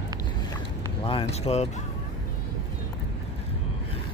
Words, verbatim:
Lions Club.